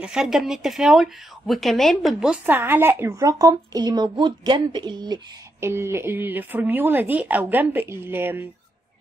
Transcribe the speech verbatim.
خارجه من التفاعل، وكمان بنبص على الرقم اللي موجود جنب الفورميولا دي او جنب